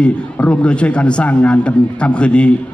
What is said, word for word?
ร่วมโดยช่วยกันสร้างงานกันค่ำคืนนี้